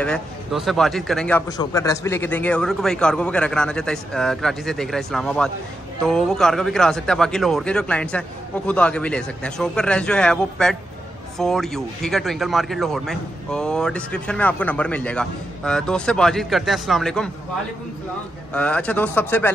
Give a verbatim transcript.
दोस्त से बातचीत करेंगे, आपको शॉप का एड्रेस भी लेके देंगे। अगर कोई भाई कार्गो वगैरह कराना चाहता है कराची से देख रहा है इस्लामाबाद, तो वो कार्गो भी करा सकता है। बाकी लाहौर के जो क्लाइंट्स हैं वो खुद आके भी ले सकते हैं। शॉप का एड्रेस जो है वो पेट फॉर यू, ठीक है, ट्विंकल मार्केट लाहौर में, और डिस्क्रिप्शन में आपको नंबर मिल जाएगा। दोस्त से बातचीत करते हैं। अस्सलाम वालेकुम। वालेकुम सलाम। अच्छा दोस्त, सबसे पहले